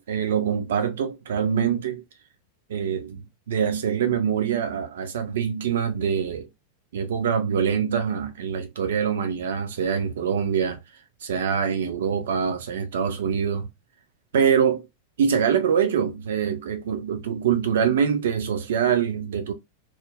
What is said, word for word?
eh, lo comparto realmente, eh, de hacerle memoria a, a esas víctimas de épocas violentas ah, en la historia de la humanidad, sea en Colombia, sea en Europa, sea en Estados Unidos, pero y sacarle provecho, eh, eh, cu- tu- culturalmente, social, de tu